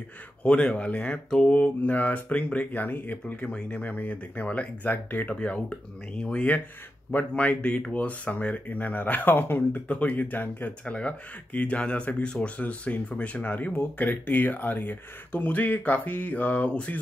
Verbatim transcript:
होने वाले हैं। तो स्प्रिंग ब्रेक यानी अप्रैल के महीने में हमें ये देखने वाला है। एग्जैक्ट डेट अभी आउट नहीं हुई है, but my date was somewhere in and around. तो ये जान के अच्छा लगा कि जहाँ जहाँ से भी सोर्सेज से इन्फॉर्मेशन आ रही है वो करेक्ट ही आ रही है। तो मुझे ये काफ़ी उसी